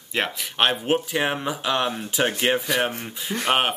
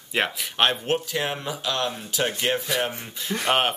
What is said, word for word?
Yeah, I've whooped him um, to give him uh,